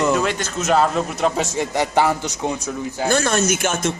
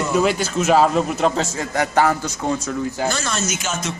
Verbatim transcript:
Dovete scusarlo, purtroppo è, è tanto sconcio lui. Cioè. Non ho indicato